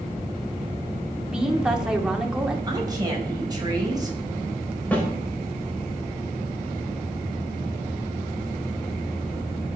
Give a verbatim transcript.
Being thus ironical and I can't eat trees.